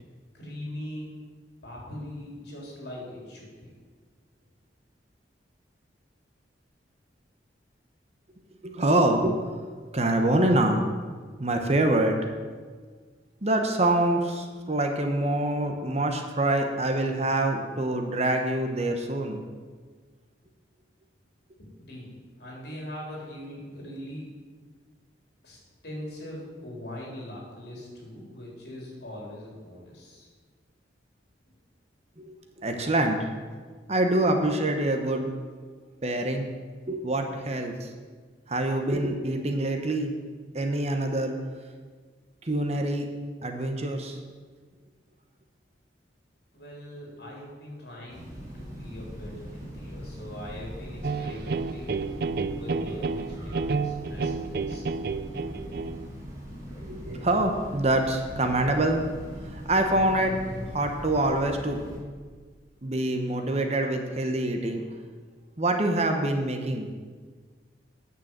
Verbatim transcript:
creamy, papery, just like it should be. Oh, carbonara, my favorite. That sounds like a more must try. I will have to drag you there soon. Deal. And they have a real, really extensive wine la- list too, which is always a bonus. Excellent. I do appreciate a good pairing. What else have you been eating lately? Any another culinary adventures? Well, I have been trying to be a bit healthier, so I have been experimenting more with the vegetables recipes. Oh, that's commendable. I found it hard to always to be motivated with healthy eating. What you have been making?